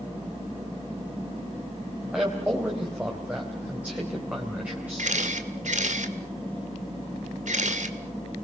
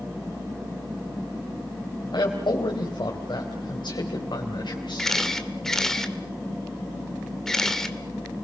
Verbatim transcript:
I have already thought of that and taken my measures.